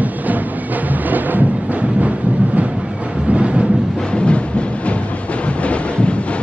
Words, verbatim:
(no speech)